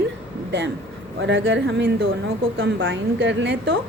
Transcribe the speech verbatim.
Dam. और अगर हम इन दोनों को कंबाइन कर लें तो